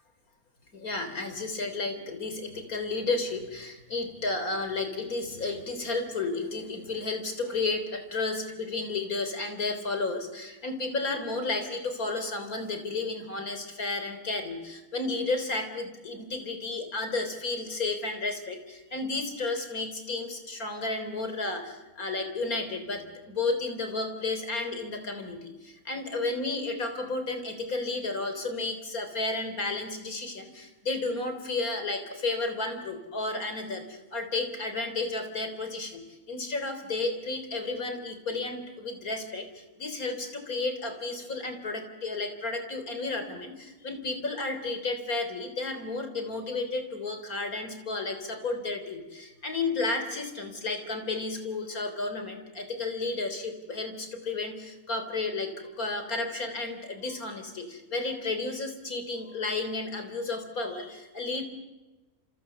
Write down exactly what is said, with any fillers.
Yeah, as you said, like this ethical leadership, it uh, like it is it is helpful. It, it it will helps to create a trust between leaders and their followers, and people are more likely to follow someone they believe in, honest, fair, and caring. When leaders act with integrity, others feel safe and respect, and this trust makes teams stronger and more uh, uh, like united, but both in the workplace and in the community. And when we uh, talk about an ethical leader also makes a fair and balanced decision. They do not fear like favor one group or another or take advantage of their position. Instead of, they treat everyone equally and with respect. This helps to create a peaceful and productive like productive environment. When people are treated fairly, they are more motivated to work hard and sp- like support their team. And in large systems like companies, schools, or government, ethical leadership helps to prevent corporate like co- corruption and dishonesty, where it reduces cheating, lying, and abuse of power. A lead